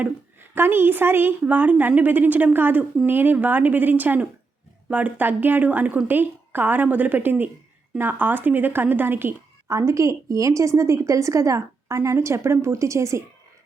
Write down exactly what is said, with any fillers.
కానీ ఈసారి వాడు నన్ను బెదిరించడం కాదు, నేనే వాడిని బెదిరించాను. వాడు తగ్గాడు అనుకుంటే కారా మొదలుపెట్టింది. నా ఆస్తి మీద కన్ను దానికి. అందుకే ఏం చేసిందో నీకు తెలుసు కదా అన్నాను చెప్పడం పూర్తి చేసి.